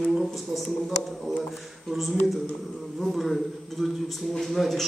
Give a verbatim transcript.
Року скласти мандати, але розумієте, вибори будуть встановлювати навіть якщо